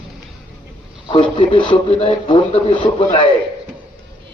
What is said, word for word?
कुश्ती भी सोपी नाही, बोलणं बी सोपं नाही.